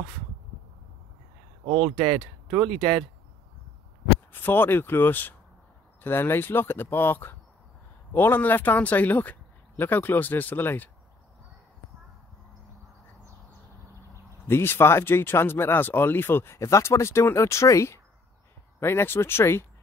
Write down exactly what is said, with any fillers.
all dead, totally dead, far too close to them lights. Look at the bark, all on the left hand side. Look, look how close it is to the light. These five G transmitters are lethal. If that's what it's doing to a tree, right next to a tree,